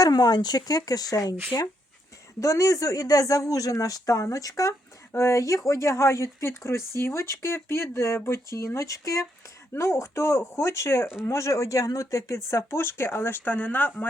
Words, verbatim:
Карманчики, кишеньки. Донизу йде завужена штаночка. Їх одягають під кросівочки, під ботиночки. Ну, хто хоче, може одягнути під сапожки, але штанина має